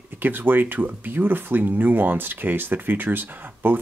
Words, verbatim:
it gives way to a beautifully nuanced case that features both